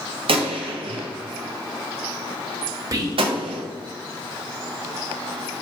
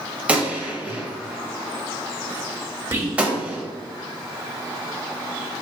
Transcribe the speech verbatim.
B.